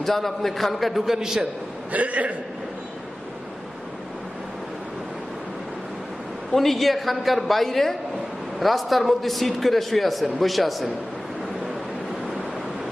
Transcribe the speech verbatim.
যান আপনি খানকায় ঢুকে নিষেধ। উনি গিয়ে খানকার বাইরে রাস্তার মধ্যে সিট করে শুয়ে আছেন, বসে আছেন।